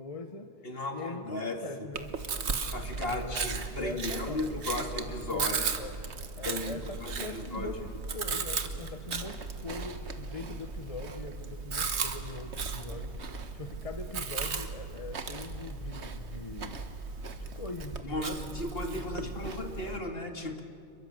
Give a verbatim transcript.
E não acontece pra ficar te prendendo no próximo episódio. É no próximo episódio. Dentro do episódio, e acontece muita coisa durante o episódio. Porque cada episódio é cheio de coisa. De coisa importante pro roteiro, né? Tipo,